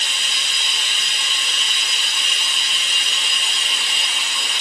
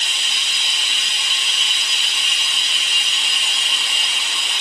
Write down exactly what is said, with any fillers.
(no speech)